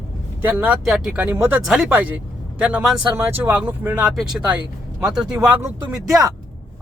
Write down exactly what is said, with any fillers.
त्यांना त्या ठिकाणी मदत झाली पाहिजे. त्यांना मान सन्मानाची वागणूक मिळणं अपेक्षित आहे. मात्र ती वागणूक तुम्ही द्या,